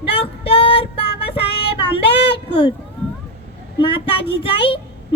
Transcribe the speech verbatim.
Doctor Babasaheb Ambedkar. Mata Jijai